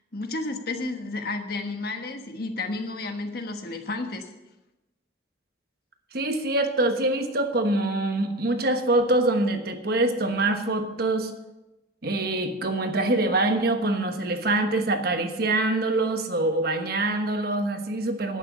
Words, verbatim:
muchas especies de, de animales y también obviamente los elefantes. Sí, cierto, sí he visto como muchas fotos donde te puedes tomar fotos eh, como en traje de baño con los elefantes acariciándolos o bañándolos, así súper